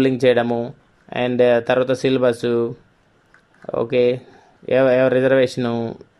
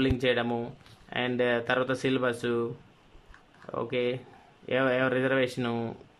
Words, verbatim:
link చేయడము and తర్వాత syllabus, okay reservation,